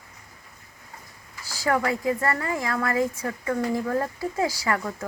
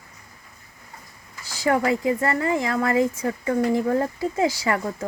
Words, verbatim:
সবাইকে জানাই আমার এই ছোট্ট মিনি ব্লগটিতে স্বাগত।